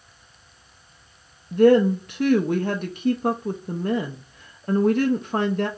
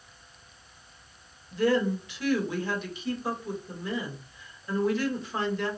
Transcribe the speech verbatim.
then too we had to keep up with the men, and we didn't find that